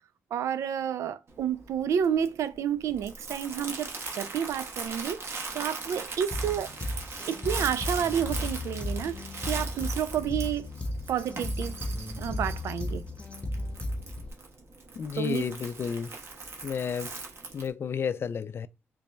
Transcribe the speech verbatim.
और अ, उम, पूरी उम्मीद करती हूँ कि नेक्स्ट टाइम हम जब जब भी बात करेंगे तो आप इस इतने आशावादी होके निकलेंगे ना कि आप दूसरों को भी पॉज़िटिविटी अ, बाँट पाएँगे। तो जी, उम्मीद बिल्कुल। मैं मेरे को भी ऐसा लग रहा है।